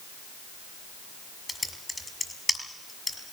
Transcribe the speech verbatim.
(no speech)